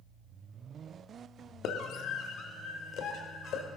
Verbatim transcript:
(no speech)